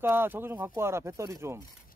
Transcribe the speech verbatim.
저기 좀 갖고 와라. 배터리 좀.